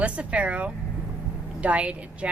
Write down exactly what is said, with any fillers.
Melissa Farrow died in January